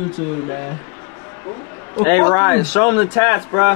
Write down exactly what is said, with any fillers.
YouTube, man. Hey, Ryan, show him the tats, bro.